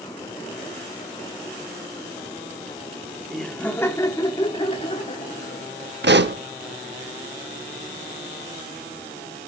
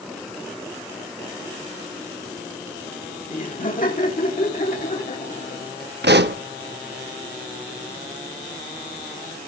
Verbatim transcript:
(no speech)